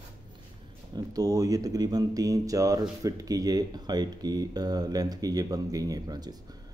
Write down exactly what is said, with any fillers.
तो ये तकरीबन तीन चार फिट की ये हाइट की लेंथ की ये बन गई हैं ब्रांचेस।